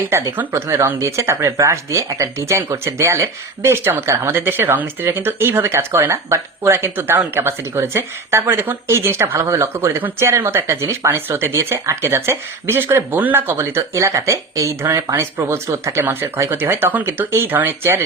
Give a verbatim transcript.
এটা দেখুন প্রথমে রং দিয়েছে, তারপরে ব্রাশ দিয়ে একটা ডিজাইন করছে দেয়ালের, বেশ চমৎকার। আমাদের দেশের রং মিস্ত্রিরা কিন্তু এইভাবে কাজ করে না, বাট ওরা কিন্তু দারুণ ক্যাপাসিটি করেছে। তারপরে দেখুন এই জিনিসটা ভালোভাবে লক্ষ্য করে দেখুন, চেয়ারের মতো একটা জিনিস পানির স্রোতে দিয়েছে, আটকে যাচ্ছে। বিশেষ করে বন্যা কবলিত এলাকাতে এই ধরনের পানির প্রবল স্রোত থাকলে মানুষের ক্ষয়ক্ষতি হয়, তখন কিন্তু এই ধরনের চেয়ার